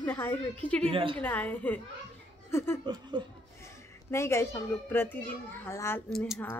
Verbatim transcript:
नहाए हुए खिचड़ी बन के नहाए हैं। नहीं गाइस, हम लोग प्रतिदिन हलाल नहा